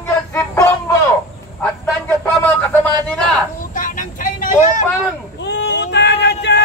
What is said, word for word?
yan si Bongo at nandiyan pa mga kasama nila upang